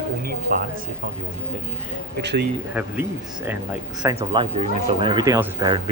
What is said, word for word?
only plants, if not the only thing, actually have leaves and like signs of life during winter when everything else is barren.